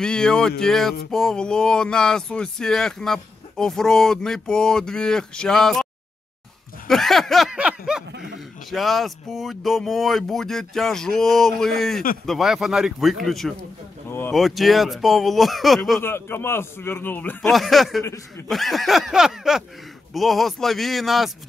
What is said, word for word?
Твій отець Павло нас усіх на оффроудний подвиг. Сейчас... Сейчас путь домой будет тяжелый. Давай я фонарик выключу. Ладно, отец добре. Павло. Как будто КамАЗ свернул, блядь. Благослови нас в